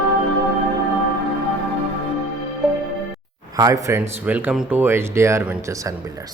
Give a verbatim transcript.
Hi friends, welcome to H D R ventures and builders.